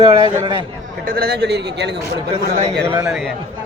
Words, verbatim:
கிட்டத்துல தான் சொல்லியிருக்கேன், கேளுங்க. உங்களுக்கு பெருமாள் கேளுங்க.